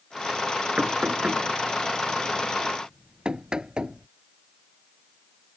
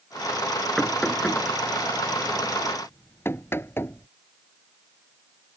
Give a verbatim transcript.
(no speech)